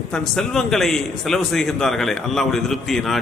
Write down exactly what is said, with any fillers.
தன் செல்வங்களை செலவு செய்கின்றார்களே அல்லாஹ்வுடைய திருப்தியை நாடி